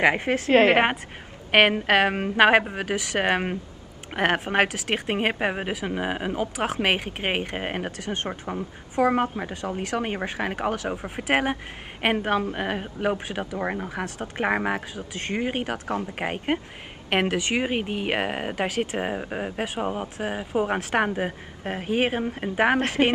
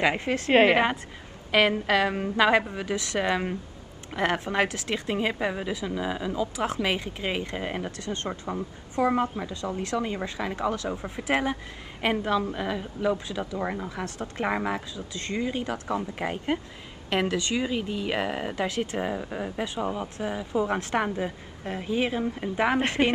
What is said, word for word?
drijfvis ja, inderdaad. Ja. En um, nou hebben we dus um, uh, vanuit de stichting H I P hebben we dus een, uh, een opdracht meegekregen. En dat is een soort van format, maar daar zal Lisanne hier waarschijnlijk alles over vertellen. En dan uh, lopen ze dat door en dan gaan ze dat klaarmaken zodat de jury dat kan bekijken. En de jury, die, uh, daar zitten uh, best wel wat uh, vooraanstaande uh, heren en dames in.